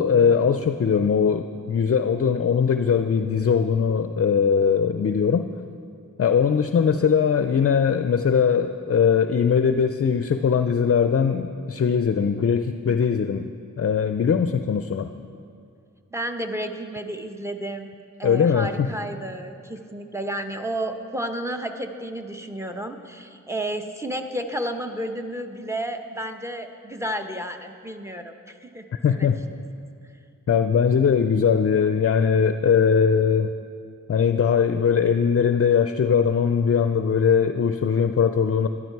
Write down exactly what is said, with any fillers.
Eee, az çok biliyorum. O güzel, o da onun da güzel bir dizi olduğunu eee, biliyorum. Ya, onun dışında mesela yine mesela eee IMDb'si yüksek olan dizilerden şeyi izledim. Breaking Bad'i izledim. Eee, biliyor musun konusunu? Ben de Breaking Bad'i izledim. Eee, Öyle mi? harikaydı kesinlikle. Yani o puanını hak ettiğini düşünüyorum. Eee, sinek yakalama bölümü bile bence güzeldi yani. Bilmiyorum. Siz ne düşünüyorsunuz? Ya bence de güzeldi. Yani eee, hani daha böyle ellilerinde yaşlı bir adamın bir anda böyle uyuşturucu imparatorluğuna